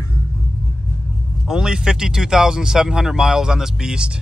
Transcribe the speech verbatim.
Only fifty-two thousand seven hundred miles on this beast.